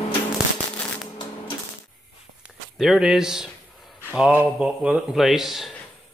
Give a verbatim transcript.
There it is, all bolted in place.